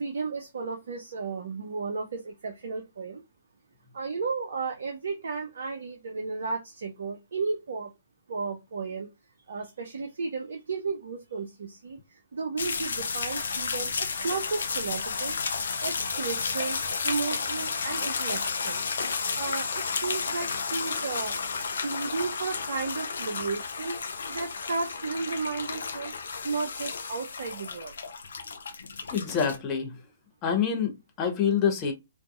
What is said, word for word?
Freedom is one of his uh, one of his exceptional poem. Uh, you know, uh, every time I read Rabindranath Tagore, any po- po- poem, uh, especially Freedom, it gives me goosebumps. You see, the way he defines freedom, it's not just philosophical, it's spiritual, emotional, and intellectual. Uh, it feels like he's uh, pleading for a kind of liberation that starts within the mind and heart, not just outside the world. Exactly. I mean, I feel the same.